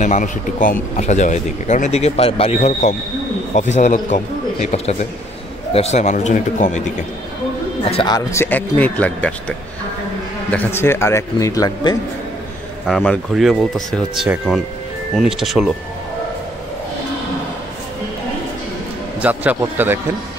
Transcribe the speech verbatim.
মানুষ একটু কম আসা যাওয়া এদিকে, কারণ এদিকে বাড়িঘর কম, অফিস আদালত কম, এই পাঁচটাতে ব্যবসায় মানুষজন একটু কম এদিকে। আচ্ছা, আর হচ্ছে এক মিনিট লাগবে আসতে, দেখাচ্ছে আর এক মিনিট লাগবে। আর আমার ঘড়িও বলতেছে হচ্ছে এখন উনিশটা ষোলো। যাত্রাপথটা দেখেন।